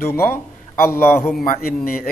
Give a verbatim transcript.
donga Allahumma inni